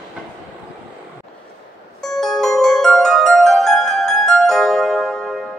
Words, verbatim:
(no speech)